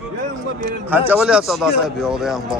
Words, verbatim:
Qancha bo'lyapti savdo sahib bu yoqda ham bor.